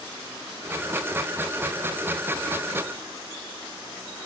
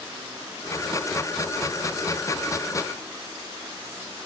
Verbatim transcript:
(no speech)